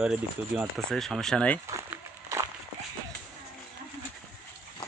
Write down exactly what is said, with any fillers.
এদিকে উকি মারতেছে, সমস্যা নাই।